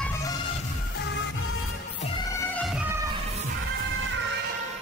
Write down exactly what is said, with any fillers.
(no speech)